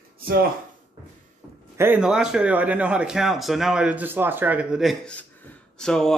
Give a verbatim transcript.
So, hey, in the last video I didn't know how to count, so now I just lost track of the days. So, uh,